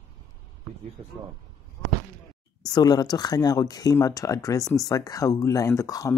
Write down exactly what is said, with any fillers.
So Lerato Kganyago came out to address Mister Kaula in the comments.